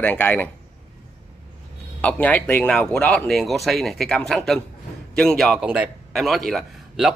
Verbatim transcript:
đèn cài này, ốc nhái tiền nào của đó, niền gosi này, cái cam sáng trưng, chân giò còn đẹp. Em nói chị là lốc